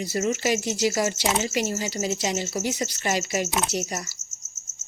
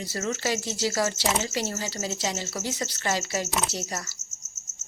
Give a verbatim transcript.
ज़रूर कर दीजिएगा और चैनल पे न्यू है तो मेरे चैनल को भी सब्सक्राइब कर दीजिएगा।